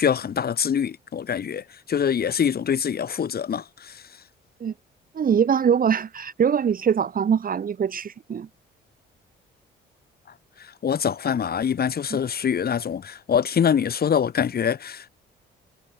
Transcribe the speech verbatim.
需要很大的自律，我感觉就是也是一种对自己要负责嘛。对，那你一般如果如果你吃早饭的话，你会吃什么呀？我早饭嘛，一般就嗯是属于那种，我听了你说的，我感觉